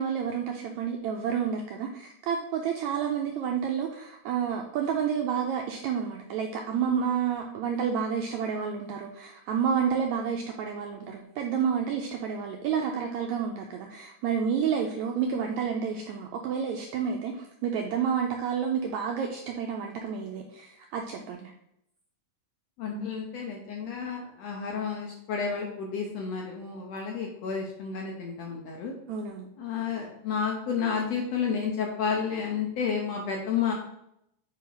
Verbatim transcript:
వాళ్ళు ఎవరుంటారు చెప్పండి? ఎవ్వరు ఉండరు కదా! కాకపోతే చాలామందికి వంటల్లో ఆహ్, కొంతమందికి బాగా ఇష్టమనమాట. లైక్ అమ్మమ్మ వంటలు బాగా ఇష్టపడే వాళ్ళుంటారు. అమ్మ వంటలే బాగా ఇష్టపడే వాళ్ళుంటారు. పెద్దమ్మ వంటలు ఇష్టపడేవాళ్ళు. ఇలా రకరకాలుగా ఉంటారు కదా! మరి మీ లైఫ్‌లో మీకు వంటలంటే ఇష్టమా? ఒకవేళ ఇష్టమైతే మీ పెద్దమ్మ వంటకాల్లో మీకు బాగా ఇష్టమైన వంటకం ఏది? అది చెప్పండి. వంటలంటే నిజంగా ఆహారం ఇష్టపడేవాళ్ళు ఫుడ్డీస్ ఉన్నారు. వాళ్ళకి ఎక్కువ ఇష్టంగానే తింటా ఉంటారు. అవునవును. ఆహ్, నాకు నా జీవితంలో నేను చెప్పాలి అంటే మా పెద్దమ్మ